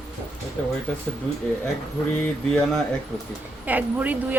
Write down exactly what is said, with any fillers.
এটা ওয়েট আছে দুই এক ভরি দুই আনা এক রতি এক ভরি দুই